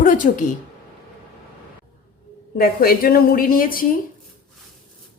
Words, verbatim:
পুরো চুকি। দেখো এর জন্য মুড়ি নিয়েছি,